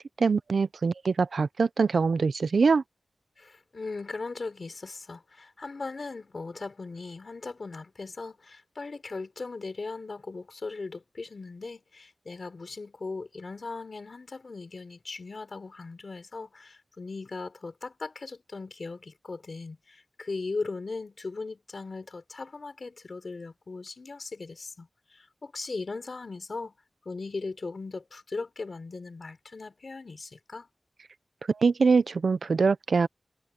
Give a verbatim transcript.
피피티 때문에 분위기가 바뀌었던 경험도 있으세요? 음 그런 적이 있었어. 한 번은 보호자분이 환자분 앞에서 빨리 결정을 내려야 한다고 목소리를 높이셨는데 내가 무심코 "이런 상황엔 환자분 의견이 중요하다."고 강조해서 분위기가 더 딱딱해졌던 기억이 있거든. 그 이후로는 두 분 입장을 더 차분하게 들어드리려고 신경 쓰게 됐어. 혹시 이런 상황에서 분위기를 조금 더 부드럽게 만드는 말투나 표현이 있을까? 분위기를 조금 부드럽게 하고